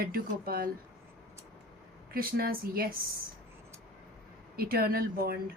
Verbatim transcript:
Laddu Gopal, Krishna's yes, eternal bond,